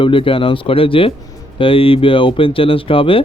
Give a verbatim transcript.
ডব্লিউকে announce করে যে এই ওপেন চ্যালেঞ্জটা হবে